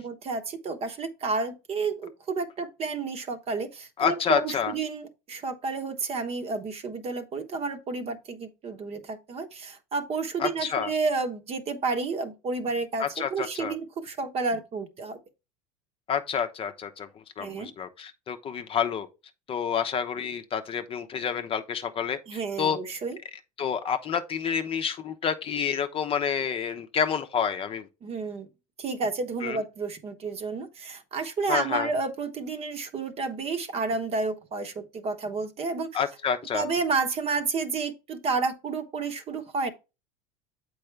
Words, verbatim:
মধ্যে আছি তো আসলে কালকে খুব একটা প্ল্যান নেই সকালে। তবে আচ্ছা, আচ্ছা। পরশুদিন সকালে হচ্ছে আমি আ বিশ্ববিদ্যালয়ে পড়ি তো আমার পরিবার থেকে একটু দূরে থাকতে হয়। আ পরশুদিন আচ্ছা। আসলে আ যেতে পারি আ পরিবারের কাছে। আচ্ছা, আচ্ছা, তবে আচ্ছা। সেদিন খুব সকালে আরকি উঠতে হবে। আচ্ছা, আচ্ছা, আচ্ছা, আচ্ছা। বুঝলাম, হ্যাঁ, হ্যাঁ। বুঝলাম। তো খুবই ভালো। তো আশা করি তাড়াতাড়ি আপনি উঠে যাবেন কালকে সকালে। হ্যাঁ, তো অবশ্যই। এ তো আপনার দিনের এমনি শুরুটা কি এরকম মানে এন কেমন হয়? আমি হুম, ঠিক আছে। হুম। ধন্যবাদ প্রশ্নটির জন্য। আসলে হ্যাঁ, আমার হ্যাঁ। আ প্রতিদিনের শুরুটা বেশ আরামদায়ক হয় সত্যি কথা বলতে এবং আচ্ছা, আচ্ছা। তবে মাঝে, মাঝে যে একটু তাড়াহুড়ো করে শুরু হয়